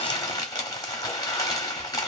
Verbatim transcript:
(no speech)